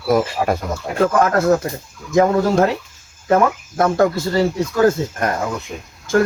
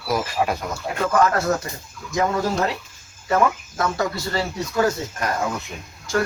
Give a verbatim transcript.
আঠাশ হাজার টাকা, লক্ষ আঠাশ হাজার টাকা। যেমন ওজনধারী তেমন দামটাও কিছুটা ইনক্রিজ করেছে। হ্যাঁ অবশ্যই।